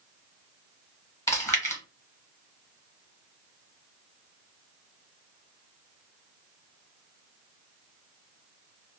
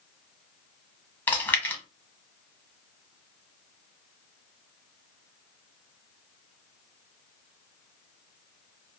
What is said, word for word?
(no speech)